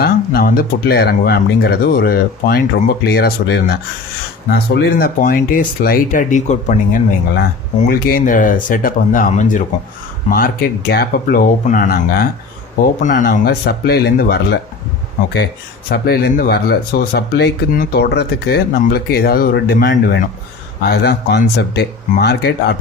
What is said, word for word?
தான் நான் வந்து புட்டில் இறங்குவேன் அப்படிங்கிறது ஒரு பாயிண்ட் ரொம்ப கிளியராக சொல்லியிருந்தேன். நான் சொல்லியிருந்த பாயிண்ட்டே ஸ்லைட்டாக டீகோட் பண்ணிங்கன்னு வைங்களேன், உங்களுக்கே இந்த செட்டப் வந்து அமைஞ்சிருக்கும். மார்க்கெட் கேப் அப்பில் ஓப்பன் ஆனாங்க, ஓப்பன் ஆனவங்க சப்ளைலேருந்து வரல. ஓகே, சப்ளைலேருந்து வரல. ஸோ சப்ளைக்குன்னு தொடுறதுக்கு நம்மளுக்கு ஏதாவது ஒரு டிமாண்ட் வேணும். அதுதான் கான்செப்டே. மார்க்கெட்